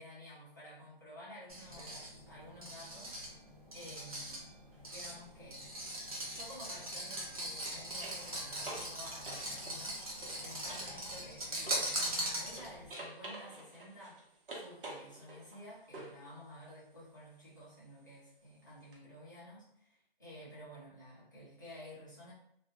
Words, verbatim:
daríamos para comprobar algunos, algunos datos eh, digamos que yo como paciente que la vamos a ver después con los chicos en lo que es eh, antimicrobianos, eh, pero bueno, la que les queda ahí resuena